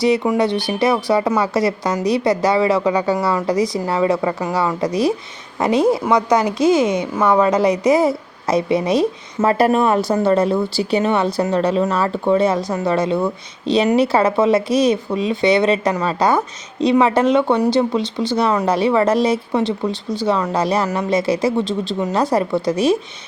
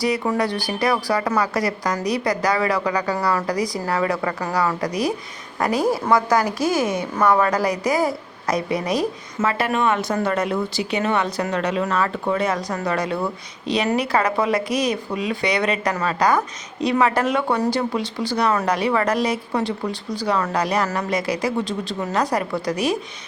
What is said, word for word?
చేయకుండా చూసింటే ఒకసారి మా అక్క చెప్తాంది, పెద్ద ఆవిడ ఒక రకంగా ఉంటుంది, చిన్న ఆవిడ ఒక రకంగా ఉంటుంది అని. మొత్తానికి మా వడలు అయితే అయిపోయినాయి. మటను అలసందొడలు, చికెను అలసందొడలు, నాటుకోడి అలసందొడలు ఇవన్నీ కడపళ్ళకి ఫుల్ ఫేవరెట్ అనమాట. ఈ మటన్లో కొంచెం పులుసు పులుసుగా ఉండాలి, వడల్లోకి కొంచెం పులుసు పులుసుగా ఉండాలి, అన్నం లేకైతే గుజ్జు గుజ్జుగున్నా సరిపోతుంది.